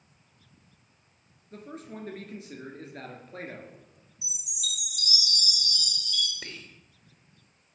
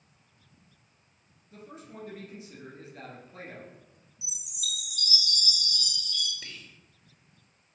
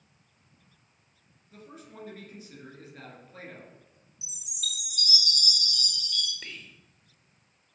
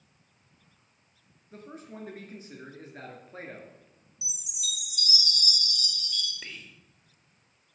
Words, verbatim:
The first one to be considered is that of Plato.